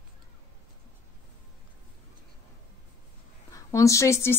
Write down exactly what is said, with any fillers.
Он шесть и